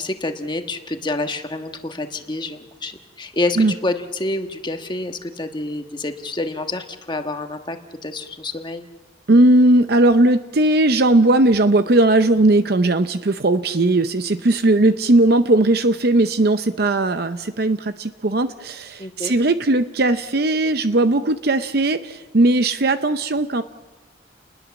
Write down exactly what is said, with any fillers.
sais que tu as dîné, tu peux te dire: «Là, je suis vraiment trop fatiguée, je vais me coucher». Et est-ce que tu Mmh. bois du thé ou du café? Est-ce que tu as des des habitudes alimentaires qui pourraient avoir un impact peut-être sur ton sommeil? Mmh, alors le thé, j'en bois, mais j'en bois que dans la journée quand j'ai un petit peu froid aux pieds. C'est c'est plus le le petit moment pour me réchauffer, mais sinon c'est pas c'est pas une pratique courante. C'est OK. vrai que le café, je bois beaucoup de café, mais je fais attention quand